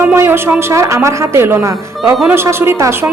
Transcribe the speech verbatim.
সময় ও সংসার আমার হাতে এলো না। তখনও শাশুড়ি তার